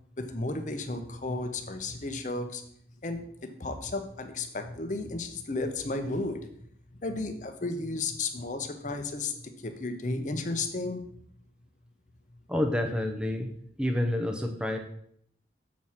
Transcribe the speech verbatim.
with motivational quotes or silly jokes, and it pops up unexpectedly and just lifts my mood. Now, do you ever use small surprises to keep your day interesting? Oh, definitely. Even little surprise